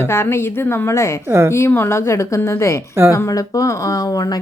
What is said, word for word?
കാരണം ഇത് നമ്മളെ ഈ മുളക് എടുക്കുന്നതേ നമ്മളിപ്പോ ഉണക്കി